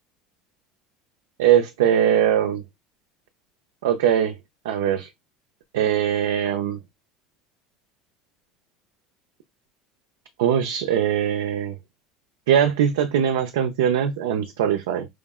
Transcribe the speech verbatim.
Este, ok, a ver. em, ush, eh, ¿qué artista tiene más canciones en Spotify?